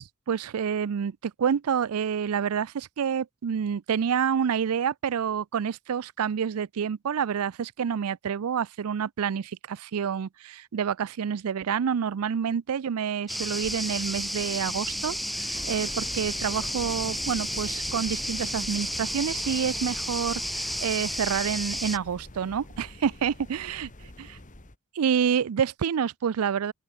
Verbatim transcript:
Pues, em, te cuento, eh, la verdad es que, mm, tenía una idea, pero con estos cambios de tiempo, la verdad es que no me atrevo a hacer una planificación de vacaciones de verano. Normalmente yo me suelo ir en el mes de agosto, eh, porque trabajo, bueno, pues con distintas administraciones y es mejor, eh, cerrar en en agosto, ¿no? Y destinos, pues la verdad.